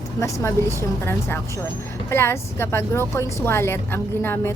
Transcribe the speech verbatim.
mas mabilis yung transaction. Plus, kapag Rawcoins wallet ang ginamit